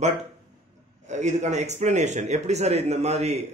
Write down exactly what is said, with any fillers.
but இதுக்கான explanation எப்படி sir இந்த மாதிரி